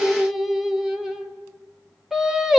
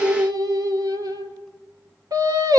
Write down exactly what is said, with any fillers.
(no speech)